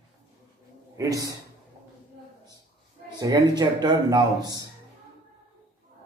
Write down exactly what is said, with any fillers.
Its second chapter, nouns.